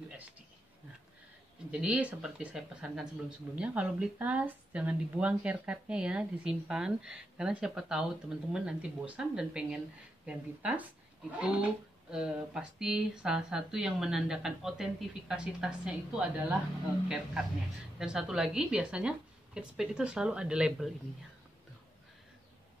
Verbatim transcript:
U S D. Nah, jadi seperti saya pesankan sebelum-sebelumnya, kalau beli tas jangan dibuang care cardnya ya, disimpan, karena siapa tahu teman-teman nanti bosan dan pengen ganti tas. Itu eh, pasti salah satu yang menandakan otentifikasi tasnya itu adalah eh, care cardnya. Dan satu lagi, biasanya Kate Spade itu selalu ada label ininya. Tuh.